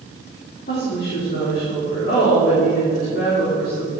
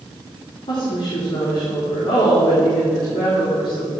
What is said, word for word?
Possibly she was not a chauffeur. Oh, but he didn't drive over, so